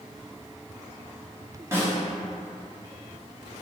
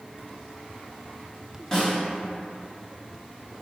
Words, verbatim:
(no speech)